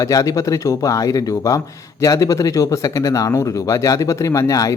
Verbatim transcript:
ജാതിപത്രി ചുവപ്പ് ആയിരം രൂപ, ജാതിപത്രി ചുവപ്പ് സെക്കൻഡ് നാനൂറ് രൂപ, ജാതിപത്രി മഞ്ഞ ആയിരം